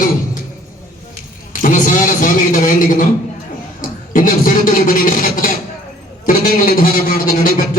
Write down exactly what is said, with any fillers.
മനസ്സാര സ്വാമിகிட்ட வேண்டிக்கணும். இன்னும் சிறுதுளி பணி நேரத்தில் திருநெல்வேலி தாரமானது நடைபெற்று